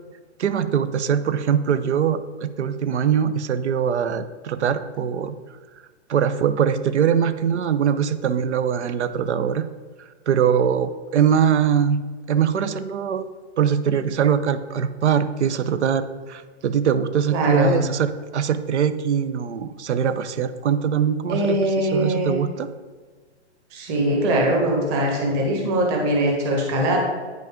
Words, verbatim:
¿Qué más te gusta hacer? Por ejemplo, yo este último año he salido a trotar por, por, afue- por exteriores más que nada, algunas veces también lo hago en la trotadora, pero es más, es mejor hacerlo por los exteriores, salgo acá al- a los parques a trotar. ¿A ti te gustan esas actividades, Claro. hacer, hacer trekking o salir a pasear? Cuenta también cómo hacer ejercicio, ¿eso te Eh, gusta? sí, claro, me gusta el senderismo, también he hecho escalada.